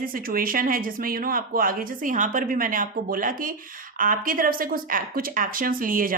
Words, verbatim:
situation है जिसमें you know आपको आगे, जैसे यहाँ पर भी मैंने आपको बोला कि आपकी तरफ से कुछ कुछ एक्शंस लिए जा